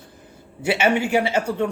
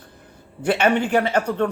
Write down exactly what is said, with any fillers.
যে আমেরিকান এতজন